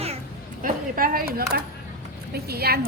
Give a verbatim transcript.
ก็ดีป้าให้อิ่มแล้วปะไปกี่ย่านหนู